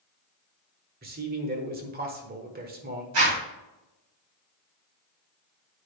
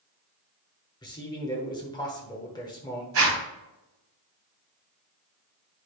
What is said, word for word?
perceiving that it was impossible with their small ego.